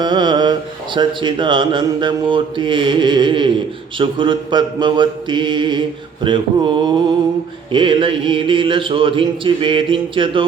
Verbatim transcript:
సచ్చిదానందమూర్తి సుహృత్పద్మవర్తి ప్రభు ఏల ఈ లీల శోధించి వేధించదో